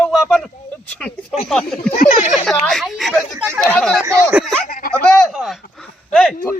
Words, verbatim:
अपन अबे